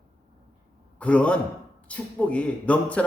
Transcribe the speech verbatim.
그런 축복이 넘쳐나